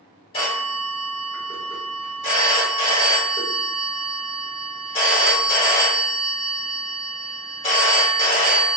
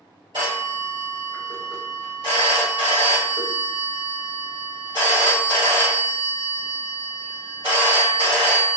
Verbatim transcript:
(no speech)